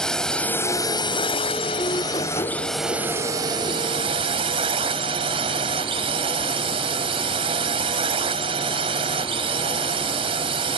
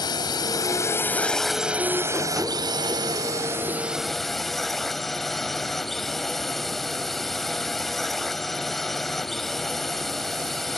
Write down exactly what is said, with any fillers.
(no speech)